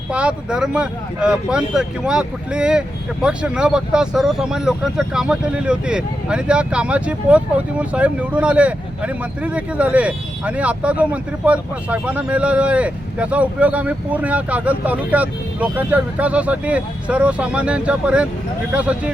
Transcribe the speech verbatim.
पात धर्म पंथ किंवा कुठलेही पक्ष न बघता सर्वसामान्य लोकांचं कामं केलेली होती आणि त्या कामाची पोचपावती म्हणून साहेब निवडून आले आणि मंत्री देखील झाले आणि आता जो मंत्रिपद साहेबांना मिळालेला आहे त्याचा उपयोग आम्ही पूर्ण या कागल तालुक्यात लोकांच्या विकासासाठी सर्वसामान्यांच्यापर्यंत विकासाची